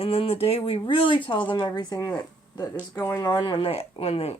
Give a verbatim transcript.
And then the day we really tell them everything that, that is going on when they when they